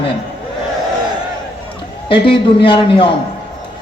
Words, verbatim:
এটি দুনিয়ার নিয়ম।